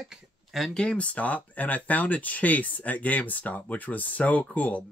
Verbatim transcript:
and GameStop, and I found a chase at GameStop, which was so cool.